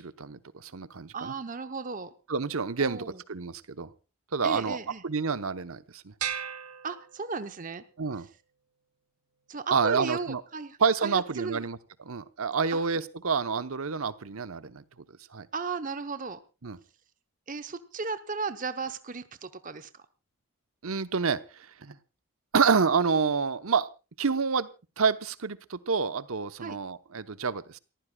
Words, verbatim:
るためとかそんな感じかな。ああ、なるほど。ただもちろんゲームとかおお。作りますけど、たええだあの、アええええ。プリにはなれないですね。あ、そうなんですね。うん。そのアプああ、あリの、その、をかい開 Python のアプリにはな発するりますけど、うん、あ、あ。iOS とかあの、Android のアプリにはなれないってことです。はい。ああ、なるほど。うん。え、そっちだったら JavaScript とかですか？うんとね、あの、ま、基本はタイプスクリプトと、あとそはい。の、えっと、Java です。